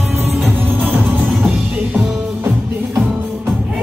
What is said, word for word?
(no speech)